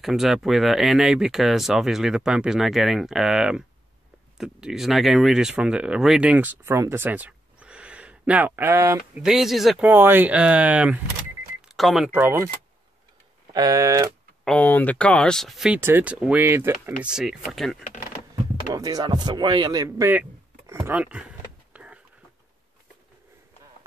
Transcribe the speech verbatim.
comes up with a N A because obviously the pump is not getting um, is not getting readings from the readings from the sensor. Now um, this is a quite um, common problem uh, on the cars fitted with. Let me see if I can move this out of the way a little bit. Hang on.